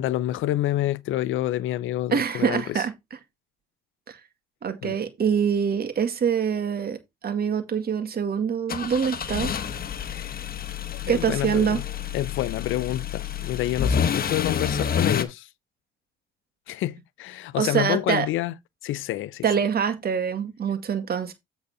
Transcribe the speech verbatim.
De los mejores memes, creo yo, de mis amigos de que me dan risa. Ok, Mm. y ese amigo tuyo, el segundo, ¿dónde está? ¿Qué Es está buena haciendo? pregunta. Es buena pregunta. Mira, yo no soy mucho de conversar con ellos. O O sea, me sea, pongo al te, día. Sí sé, sí te sé. alejaste de mucho entonces.